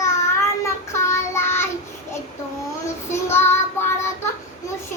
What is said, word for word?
nakalahi itong singa para to